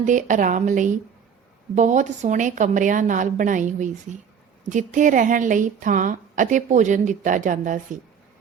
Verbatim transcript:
ਦੇ ਆਰਾਮ ਲਈ ਬਹੁਤ ਸੋਹਣੇ ਕਮਰਿਆਂ ਨਾਲ ਬਣਾਈ ਹੋਈ ਸੀ, ਜਿੱਥੇ ਰਹਿਣ ਲਈ ਥਾਂ ਅਤੇ ਭੋਜਨ ਦਿੱਤਾ ਜਾਂਦਾ ਸੀ।